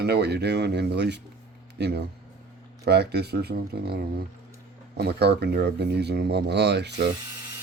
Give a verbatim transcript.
know what you're doing and at least, you know, practice or something. I don't know. I'm a carpenter. I've been using them all my life, so